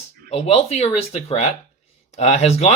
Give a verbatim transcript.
A wealthy aristocrat uh, has gone